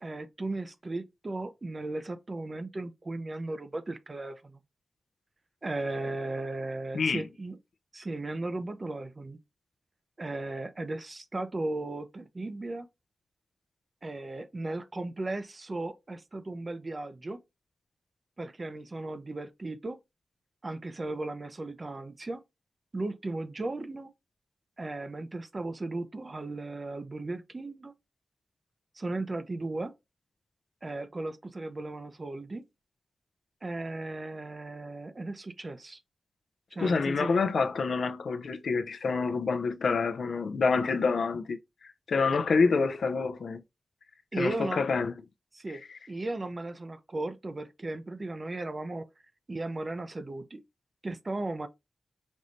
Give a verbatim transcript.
Eh, tu mi hai scritto nell'esatto momento in cui mi hanno rubato il telefono. Eh, sì, Mm. m- sì, mi hanno rubato l'iPhone. Eh, ed è stato terribile. Eh, nel complesso è stato un bel viaggio perché mi sono divertito, anche se avevo la mia solita ansia. L'ultimo giorno, eh, mentre stavo seduto al, al Burger King, sono entrati due, eh, con la scusa che volevano soldi, eh, ed è successo. Cioè, nel Scusami, ma come hai senso, fatto a non accorgerti che ti stavano rubando il telefono davanti e davanti? Cioè, non ho capito questa cosa. Cioè, non io, sto no, capendo. sì, io non me ne sono accorto perché in pratica noi eravamo io e Morena seduti, che stavamo